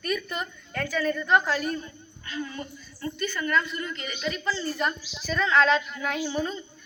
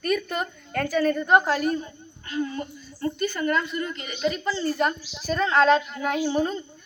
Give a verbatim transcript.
तीर्थ यांच्या नेतृत्वाखाली मुक्ती संग्राम सुरू केले, तरी पण निजाम शरण आला नाही. म्हणून